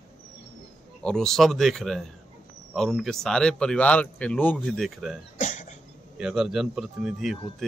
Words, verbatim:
और वो सब देख रहे हैं और उनके सारे परिवार के लोग भी देख रहे हैं कि अगर जनप्रतिनिधि होते